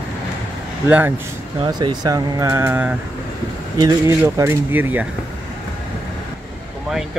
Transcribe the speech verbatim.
lunch, no, sa isang uh, Iloilo Carinderia. Kumain